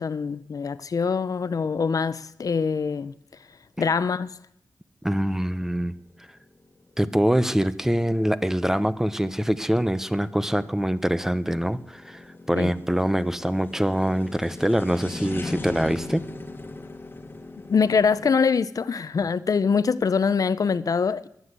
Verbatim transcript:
¿Son de acción o, o más eh, dramas? Mm, te puedo decir que en la- el drama con ciencia ficción es una cosa como interesante, ¿no? Por Sí. ejemplo, me gusta mucho Interstellar, no sé si, si te la viste. ¿Me creerás que no la he visto? Te- Muchas personas me han comentado.